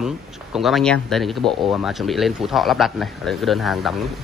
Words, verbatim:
cùng các anh em. Đây là những cái bộ mà chuẩn bị lên Phú Thọ lắp đặt này, đây là cái đơn hàng đóng